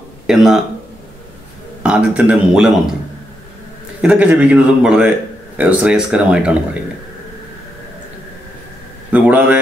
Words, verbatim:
എന്ന ആദ്യത്തിൻ്റെ മൂലമന്ത്രം ഇതൊക്കെ ജപിക്കുന്നതും വളരെ ശ്രേയസ്കരമായിട്ടാണ് പറയുന്നത്. ഇതുകൂടാതെ